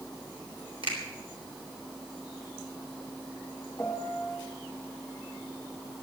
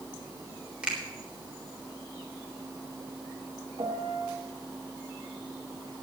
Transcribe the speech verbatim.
(no speech)